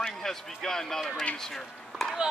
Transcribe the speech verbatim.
Spring has begun now that rain is here.